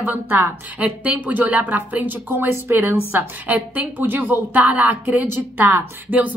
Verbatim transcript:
levantar, é tempo de olhar para frente com esperança, é tempo de voltar a acreditar. Deus